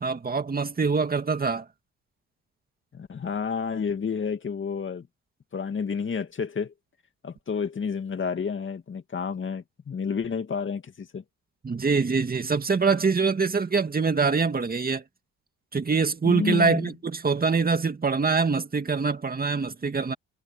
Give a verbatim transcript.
हाँ, बहुत मस्ती हुआ करता था। हाँ, ये भी है कि वो पुराने दिन ही अच्छे थे। अब तो इतनी जिम्मेदारियां हैं, इतने काम हैं, मिल भी नहीं पा रहे हैं किसी से। जी जी जी, सबसे बड़ा चीज जो होती है सर कि अब जिम्मेदारियां बढ़ गई है। क्योंकि ये स्कूल के लाइफ हम्म। में कुछ होता नहीं था, सिर्फ पढ़ना है, मस्ती करना है, पढ़ना है, मस्ती करना